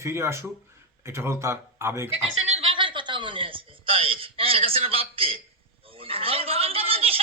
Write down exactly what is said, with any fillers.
ফিরে আসুক, এটা হল তার আবেগ। কথা মনে আছে তাই শেখ হাসিনার বাপকে